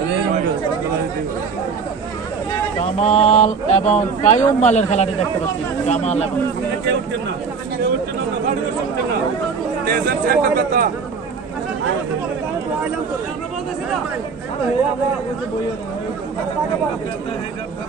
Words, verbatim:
কামাল এবং কায়ুম মালের খেলাটি দেখতে পাচ্ছি। কামাল এবং